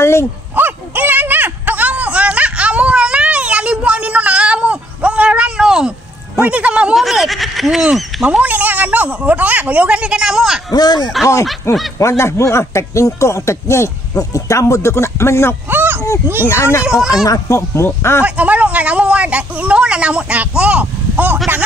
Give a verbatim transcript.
Linh. Ôi, ini na, ang anak amo na, alibuan din na amo. Longaran nong. Pwede ka mamunit. Hmm, mamunit na yang ano. Uto nga, kuyugan din ka na mo ah. Ngan, oy. Wala mo ah, taking ko, takingay. Itambod ko na manok. Ni anak o anak mo mo ah. Oy, kamalo nga na mo, ino na namot ako. Oh,